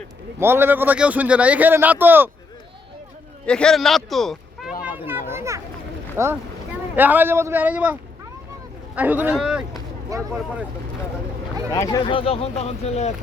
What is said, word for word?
মল্লেমের কথা কেউ শুনছে না, এখানে না তো, এখানে না তো। এ হারাই যাবো, তুমি হারাই যাবা, আসো তুমি যখন তখন চলে